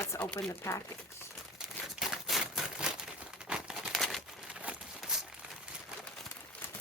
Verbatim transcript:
Let's open the package.